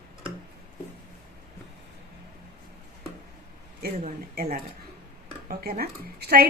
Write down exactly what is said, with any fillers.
ఇదిగోండి ఎలాగా, ఓకేనా? స్ట్రైట్